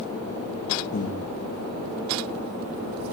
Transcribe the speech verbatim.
(no speech)